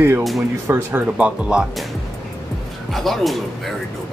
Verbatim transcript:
When you first heard about the lock-in? I thought it was a very dope